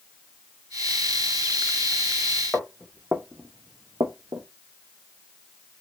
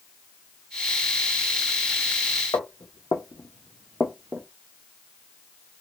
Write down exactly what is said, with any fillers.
(no speech)